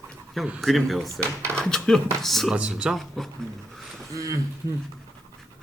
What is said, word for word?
형 그림 배웠어요? 전혀 없어. 아 진짜? 음. 음.